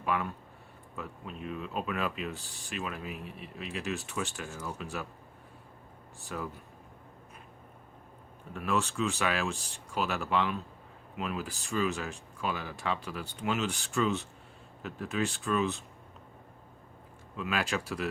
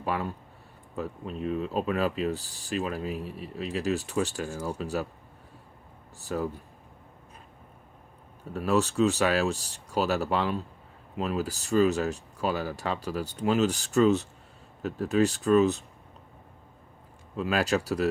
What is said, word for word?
bottom, but when you open it up, you'll see what I mean. What you can do is twist it and it opens up. So the no screw side, I would call that the bottom. One with the screws, I would call that the top. So the one with the screws, the, the three screws would match up to the